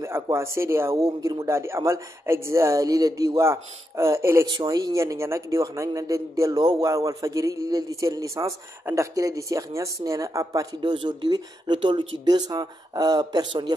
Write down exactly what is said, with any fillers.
ak waa C E D E A O ngir mu daal di amal lii la di waa élection yi ñenn ña nag di wax nag na den delloo waa Walfadjri lii la di seen licence ndax ki la di Cheikh Niass nee na à partir d'aujourd'hui lu toll ci deux cent personnes